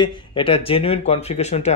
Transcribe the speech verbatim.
এটা জেনুইন কনফিগারেশনটা